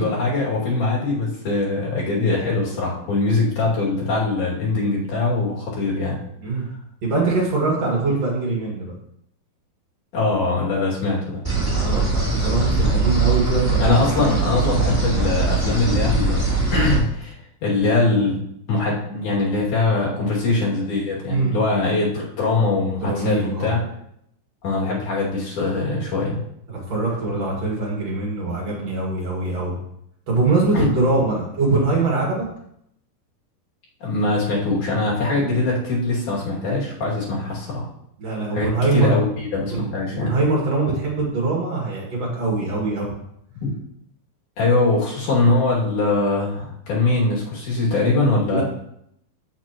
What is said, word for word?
ولا حاجة، هو فيلم عادي بس آه، أجنبي حلو الصراحة، والميوزك بتاعته بتاع الاندنج بتاعه خطير يعني. مم. يبقى انت كده اتفرجت على تويلف انجري مان بقى. اه ده انا سمعته ده. اه فانت رحت في القديم قوي كده انا اصلا فانت. انا اصلا بحب الافلام اللي هي اللي هي المحد يعني اللي هي فيها كونفرسيشنز ديت، يعني اللي مم. هو ايه دراما ومحادثات دراما اه. وبتاع. انا بحب الحاجات دي ش- شويه. انا اتفرجت برضه على تويلف انجري مان وعجبني قوي قوي قوي. طب بمناسبة الدراما، اوبنهايمر عجبك؟ ما سمعتوش انا، في حاجات جديده كتير لسه ما سمعتهاش وعايز اسمعها الصراحه. لا لا، حاجات كتيره اوبنهايمر. قوي جديده ما سمعتهاش يعني. اوبنهايمر طالما بتحب الدراما هيعجبك قوي قوي قوي. ايوه، وخصوصا ان هو ال- كان مين، سكورسيزي تقريبا لا، ولا؟